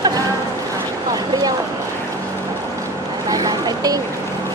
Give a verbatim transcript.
ของเปรี้ยวไปไปไปติ้ง